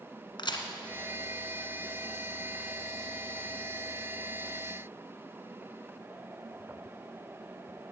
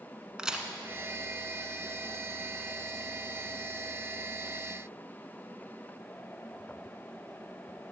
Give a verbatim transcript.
(no speech)